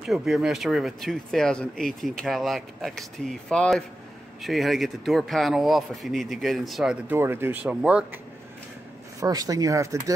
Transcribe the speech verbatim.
Joe Beermaster. We have a two thousand eighteen Cadillac X T five. Show you how to get the door panel off if you need to get inside the door to do some work. First thing you have to do